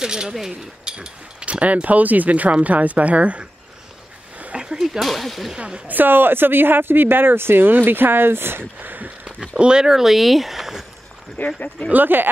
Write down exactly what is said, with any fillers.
a little baby. And Posey's been traumatized by her. Every goat has been traumatized. So, so you have to be better soon because literally, look at